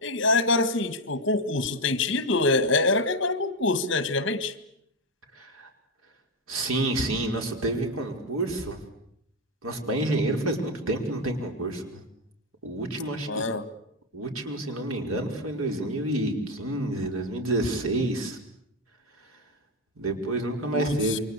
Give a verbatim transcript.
E agora assim, tipo, concurso tem tido? É- é- Era que agora é concurso, né? Antigamente? Sim, sim, nossa, teve concurso. Nossa, para engenheiro faz muito tempo que não tem concurso. O último, acho que, Ah, o último, se não me engano, foi em dois mil e quinze, dois mil e dezesseis. Depois nunca mais putz, teve.